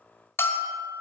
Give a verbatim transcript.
(no speech)